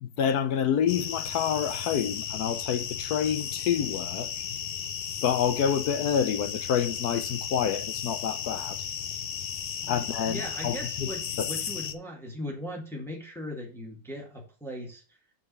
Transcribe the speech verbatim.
then I'm going to leave my car at home and I'll take the train to work, but I'll go a bit early when the train's nice and quiet and it's not that bad. And then yeah, I I'll guess what what you would want is you would want to make sure that you get a place